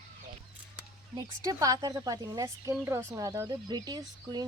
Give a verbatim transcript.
next பார்க்குறது பார்த்தீங்கன்னா skin ரோஸுங்க, அதாவது பிரிட்டிஷ் குயின்